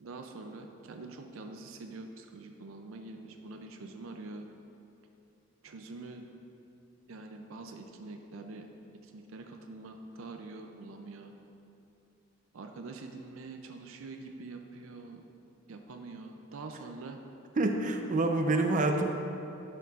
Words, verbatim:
Daha sonra kendini çok yalnız hissediyor, psikolojik bunalıma girmiş, buna bir çözüm arıyor. Çözümü yani bazı etkinliklere, etkinliklere katılmakta arıyor, bulamıyor. Arkadaş edinmeye çalışıyor gibi yapıyor, yapamıyor. Daha sonra Ulan bu benim hayatım.